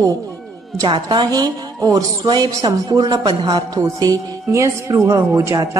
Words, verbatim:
जाता है और स्वयं संपूर्ण पदार्थों से निस्पृह हो जाता